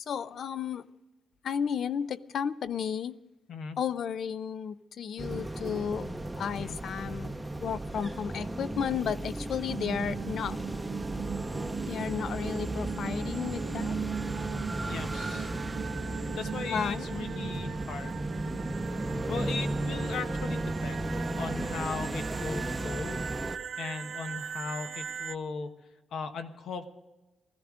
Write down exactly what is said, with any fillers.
So, um, I mean, the company Hmm. offering to you to buy some work from home equipment, but actually they're not they're not really providing with that. Yeah, that's why it's Wow. really hard. Well, it will actually depend on how it will go and on how it will uh, uncover